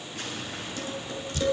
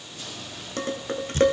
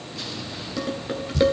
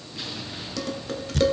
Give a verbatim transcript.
(no speech)